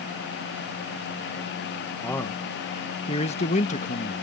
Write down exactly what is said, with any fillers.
Ah, here is the winter coming.